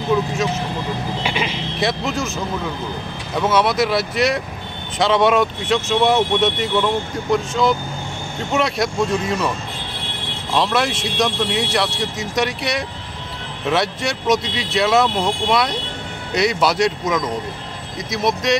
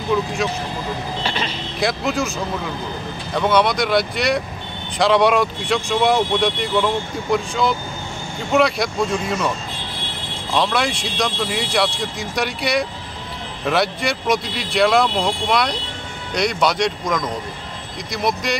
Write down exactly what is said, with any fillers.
কৃষক সংগঠনগুলো, ক্ষেত মজুর সংগঠনগুলো এবং আমাদের রাজ্যে সারা ভারত কৃষক সভা, উপজাতি গণমুক্তি পরিষদ, ত্রিপুরা ক্ষেত মজুর ইউনিয়ন, আমরা এই সিদ্ধান্ত নিয়েছি আজকে তিন তারিখে রাজ্যের প্রতিটি জেলা মহকুমায় এই বাজেট পুরানো হবে। ইতিমধ্যে